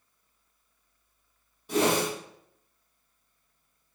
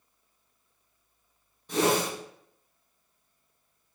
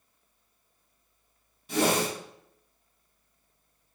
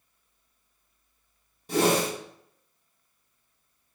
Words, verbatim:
(no speech)